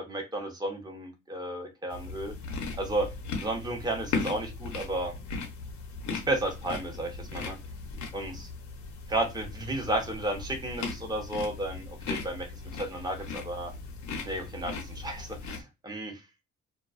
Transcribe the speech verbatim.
McDonald's Sonnenblumenkernöl. Also Sonnenblumenkern ist jetzt auch nicht gut, aber ist besser als Palmöl, sag ich jetzt mal. Ne? Und gerade wie du sagst, wenn du dann Chicken nimmst oder so, dann okay, bei Mac gibt es halt nur Nuggets, aber nee, okay, Nuggets sind scheiße. Ähm,